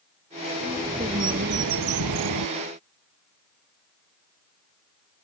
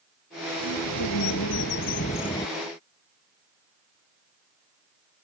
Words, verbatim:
Mhm.